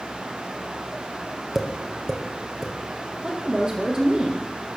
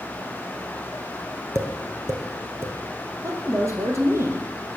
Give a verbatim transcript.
What do those words mean?